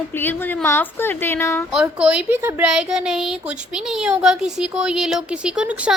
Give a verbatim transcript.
Please मुझे माफ कर देना। और कोई भी घबराएगा नहीं, कुछ भी नहीं होगा किसी को, ये लोग किसी को नुकसान